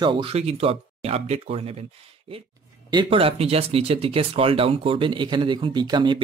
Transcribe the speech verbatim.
অবশ্যই কিন্তু আপনি আপডেট করে নেবেন। এরপর আপনি জাস্ট নিচের দিকে স্ক্রল ডাউন করবেন, এখানে দেখুন বিকাম এ